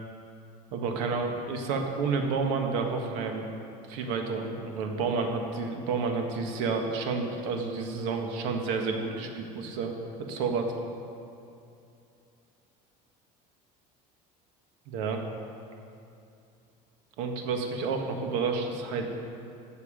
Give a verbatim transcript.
Aber keine Ahnung, ich sag, ohne Baumann wäre Hoffenheim viel weiter unten, weil Baumann hat, die, Baumann hat dieses Jahr schon, also diese Saison schon sehr, sehr gut gespielt, muss ich sagen, als Torwart. Ja. Und was mich auch noch überrascht, ist Heiden.